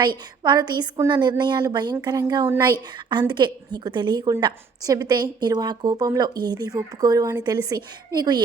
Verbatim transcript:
వారు తీసుకున్న నిర్ణయాలు భయంకరంగా ఉన్నాయి. అందుకే మీకు తెలియకుండా చెబితే మీరు ఆ కోపంలో ఏది ఒప్పుకోరు అని తెలిసి మీకు